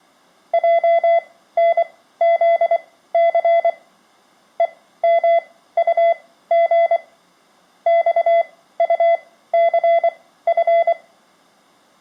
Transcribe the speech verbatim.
(no speech)